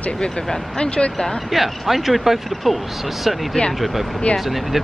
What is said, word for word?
River run. I enjoyed that. Yeah, I enjoyed both of the pools. I certainly did yeah. enjoy both of the pools, yeah. and it,